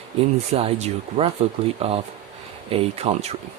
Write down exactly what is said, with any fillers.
inside geographically of a country.